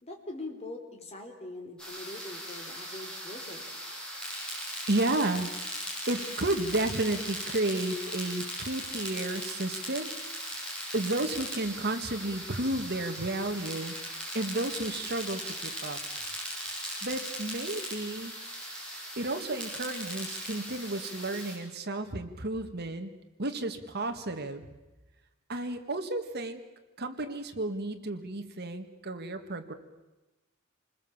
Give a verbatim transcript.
That could be both exciting and intimidating for the average visitor. Yeah, it could definitely create a two-tier system. Those who can constantly prove their value and those who struggle to keep up. But maybe it also encourages continuous learning and self improvement, which is positive. I also think companies will need to rethink career progr-